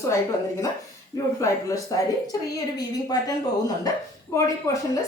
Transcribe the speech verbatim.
ആയിട്ട് വന്നിരിക്കുന്ന ബ്യൂട്ടിഫുൾ ആയിട്ടുള്ള സാരി. ചെറിയൊരു വീവിങ് പാറ്റേൺ പോകുന്നുണ്ട്. ബോഡി പോർഷനിൽ